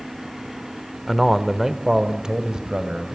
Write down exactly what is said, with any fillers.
Anon the night following told his brother